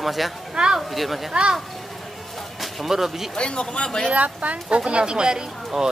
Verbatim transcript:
Mas ya? Mau. Video Mas ya? Mau. Nomor berapa biji? Kalian mau kemana bayar? delapan, satunya tiga ribu. Oh.